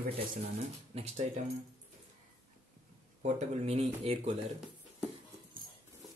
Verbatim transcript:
పెట్టేస్తున్నాను. Next item portable mini air cooler.